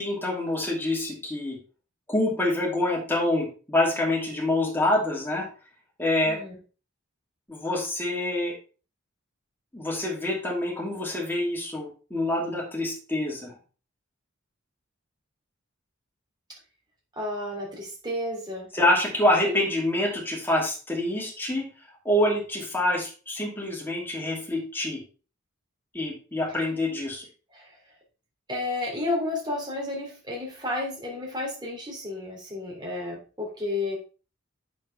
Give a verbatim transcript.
Então, como você disse que culpa e vergonha estão basicamente de mãos dadas, né? É, Uhum. você você vê também como você vê isso no lado da tristeza? Ah, na tristeza? Você acha que o arrependimento te faz triste ou ele te faz simplesmente refletir e, e aprender disso? Eh, em algumas situações ele ele faz ele me faz triste sim, assim, eh, porque